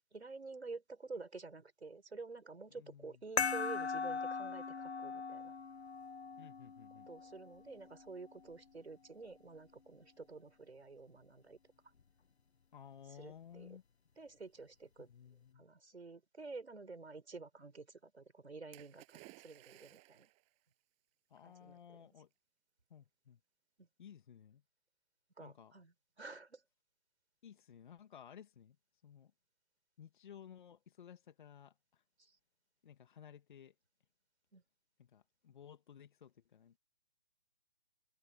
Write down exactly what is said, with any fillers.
依頼人が言ったことだけじゃなくて、それをなんかもうちょっとこういい表現に自分で考えて書くみたいなことをするので、なんかそういうことをしているうちに、まあなんかこの人との触れ合いを学んだりとかするっていう。で、成長していく話で、なのでまあいちわ完結型で、この依頼人がからそれぞれいるみたいな感じになってるんですよ。うんうん、いいですね。なんか、いいっすね。なんかあれですね。その日常の忙しさからなんか離れて、なんかぼーっとできそうというか、なんか